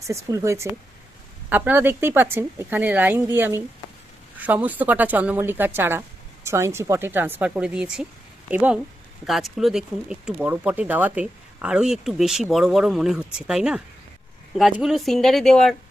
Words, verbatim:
Successful হয়েছে। আপনারা দেখতেই পাচ্ছেন এখানে লাইন দিয়ে আমি সমস্ত কটা চন্দ্রমল্লিকার চারা ছয় ইঞ্চি পটে ট্রান্সফার করে দিয়েছি এবং গাছগুলো দেখুন একটু বড় পটে দেওয়াতে আরোই একটু বেশি বড় বড় মনে হচ্ছে, তাই না? গাছগুলো সিন্ডারে দেওয়ার